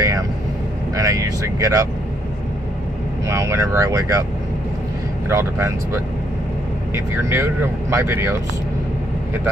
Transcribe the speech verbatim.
a m and I usually get up, well, whenever I wake up. It all depends, but if you're new to my videos,